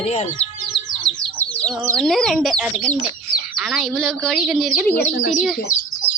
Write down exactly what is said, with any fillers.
ஒன்று ரெண்டு அதுக்கு ரெண்டு. ஆனால் இவ்வளோ கோழி குஞ்சு இருக்குது எனக்கு தெரியும்.